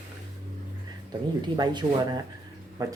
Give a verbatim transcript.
ตอนนี้อยู่ที่ไบชัวนะฮะ